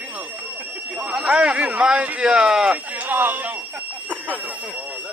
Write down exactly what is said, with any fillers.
哎，你妈呀！